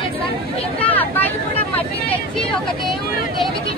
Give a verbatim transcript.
ఇంకా అబ్బాయిలు కూడా మట్టి తెచ్చి ఒక దేవుడు దేవికి